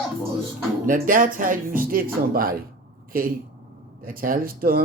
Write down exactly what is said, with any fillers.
Now that's how you stick somebody. Okay? That's how it's done.